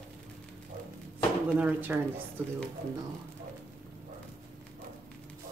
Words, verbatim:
So I'm gonna return this to the oven now.